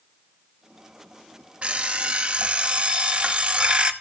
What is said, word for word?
(no speech)